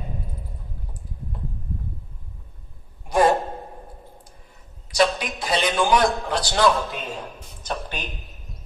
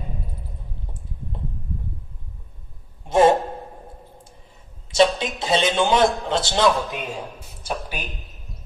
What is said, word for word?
वो चपटी थैलेनुमा रचना होती है। चपटी